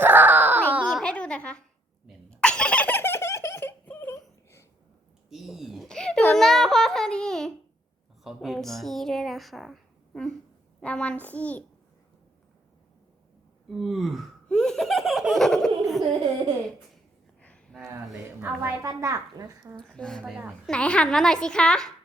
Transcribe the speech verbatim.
ไหนหยิบให้ดูนะคะเหม็นอีดูหน้าพ่อเธอดิเขาบินมาขี้ด้วยนะคะแล้วมันขี้อือหน้าเละเอาไว้ประดับนะคะเครื่องประดับไหนหันมาหน่อยสิคะ